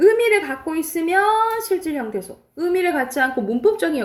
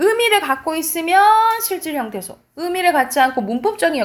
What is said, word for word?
의미를 갖고 있으면 실질 형태소, 의미를 갖지 않고 문법적인